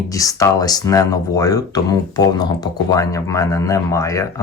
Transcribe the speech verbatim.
дісталась не новою, тому повного пакування в мене немає.